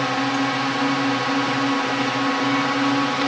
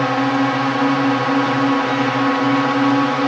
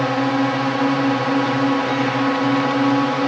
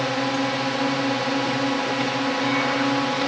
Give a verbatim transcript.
(no speech)